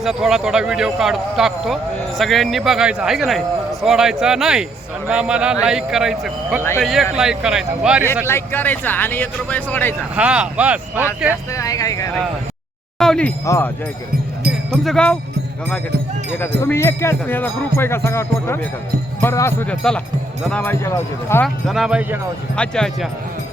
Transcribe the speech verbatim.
थोडा थोडा व्हिडिओ काढ टाकतो, सगळ्यांनी बघायचं आहे का नाही, सोडायचा नाही. आणि आम्हाला लाईक करायचं, फक्त एक लाईक करायचं, वारीसाठी लाईक करायचं आणि एक रुपये सोडायचा. हा बस, ओके. हा जय तुमचं गाव तुम्ही एक ग्रुप आहे का सगळा टोटल? बरं असू द्या, चला. जनाबाईच्या गावचे. हा जनाबाईच्या गावचे. अच्छा अच्छा.